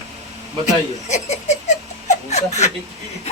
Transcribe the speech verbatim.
बताइए।